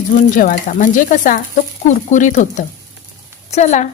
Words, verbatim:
शिजवून ठेवायचा, म्हणजे कसा तो कुरकुरीत होतं. चला